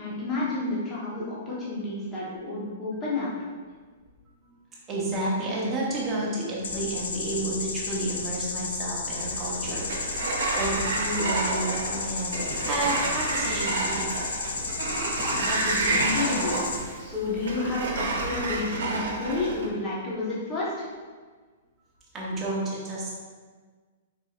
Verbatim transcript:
And imagine the travel opportunities that would open up. Exactly. I'd love to go to Italy and be able to truly immerse myself in their culture, order food and have conversations with people. So, do you have a particular region of Italy you would like to visit first? I'm drawn to Tus-